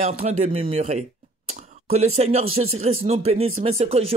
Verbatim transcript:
en train de murmurer. Que le Seigneur Jésus-Christ nous bénisse, mais ce que je